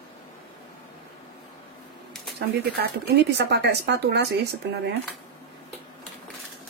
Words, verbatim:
Sambil kita aduk. Ini bisa pakai spatula sih sebenarnya.